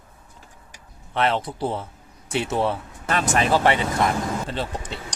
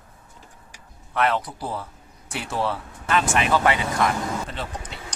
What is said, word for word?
พายออกทุกตัวสี่ตัวห้ามใส่เข้าไปเด็ดขาดเป็นเรื่องปกติ